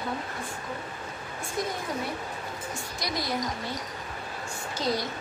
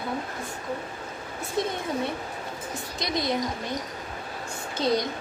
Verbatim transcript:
हम इसको इसके लिए हमें इसके लिए हमें स्केल